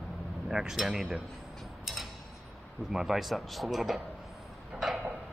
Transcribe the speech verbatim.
Actually, I need to move my vise up just a little bit.